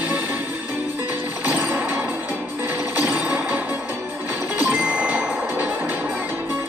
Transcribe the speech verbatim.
(no speech)